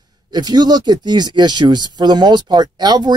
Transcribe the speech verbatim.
If you look at these issues, for the most part, every